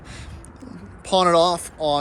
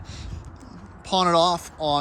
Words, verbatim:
pawn it off on